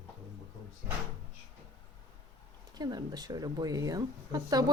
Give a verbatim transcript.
Bakalım bakalım sağ olmuş. Kenarını da şöyle boyayın. Hatta